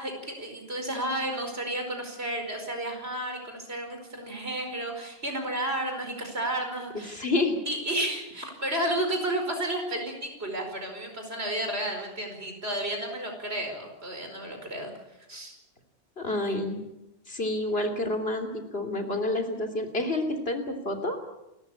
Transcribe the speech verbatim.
Ay, que- y tú dices, ay, me gustaría conocer, o sea, viajar y conocer a un extranjero y enamorarnos y casarnos. Sí, Y, y- pero es algo que solo pasa en las películas, pero a mí me pasa en la vida real, ¿me entiendes? Y todavía no me lo creo, todavía no me lo creo. ay, sí, igual que romántico. Me pongo en la situación. ¿Es el que está en tu foto?